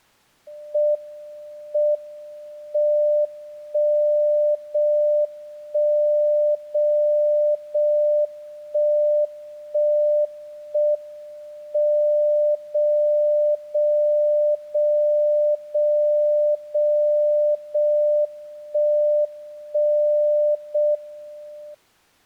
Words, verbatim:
(no speech)